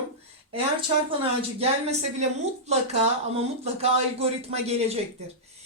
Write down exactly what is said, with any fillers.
Eğer çarpan ağacı gelmese bile mutlaka ama mutlaka algoritma gelecektir.